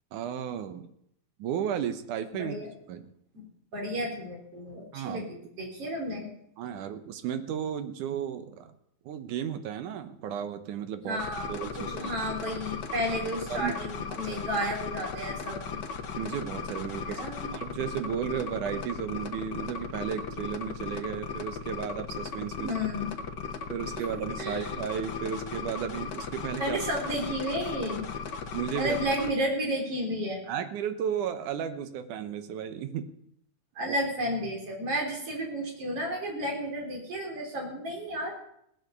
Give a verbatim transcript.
आ, वो वाली साईफाई बढ़िया। मूवीज भाई। बढ़िया थी मेरे को, अच्छी हाँ। लगी थी, देखिए तुमने? हाँ यार, उसमें तो जो वो गेम होता है ना, पड़ाव होते हैं, मतलब बहुत सारे हाँ लेवल्स होते हैं। हाँ, वही पहले तो और स्टार्टिंग में गायब हो जाते हैं सब। मुझे बहुत सारे मूवी है पसंद हैं। ना? आप जैसे बोल रहे हो वैरायटीज ऑफ मूवी, मतलब कि पहले एक थ्रिलर में चले गए, फिर उसके बाद आप सस्पेंस में चले गए, हम्म। फिर उसके बाद अभी साईफाई, फिर उसके बाद अभी उसके पहले क्या मैंने था? सब देखी हुई है ये। मुझे भी। मैंने ब्लैक मिरर भी देखी हुई है। ब्लैक मिरर तो अलग उसका फैन बेस है भाई। अलग फैन बेस है। मैं जिससे भी पूछती हूँ ना, मैं क्या ब्लैक मिरर देखी है तुमने? सब नहीं यार।